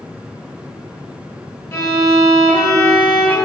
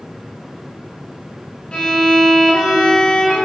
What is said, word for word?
(no speech)